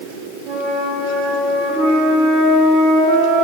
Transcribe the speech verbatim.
(no speech)